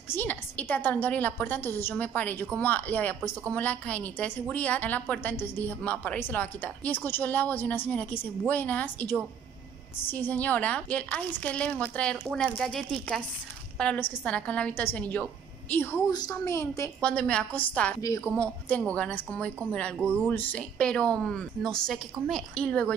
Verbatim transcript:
piscinas y trataron de abrir la puerta. Entonces yo me paré, yo como a, le había puesto como la cadenita de seguridad en la puerta, entonces dije, me va a parar y se la va a quitar. Y escucho la voz de una señora que dice, buenas, y yo, sí señora. Y él, ay, es que le vengo a traer unas galletitas para los que están acá en la habitación. Y yo, y justamente cuando me iba a acostar, yo dije como, tengo ganas como de comer algo dulce, pero um, no sé qué comer. Y luego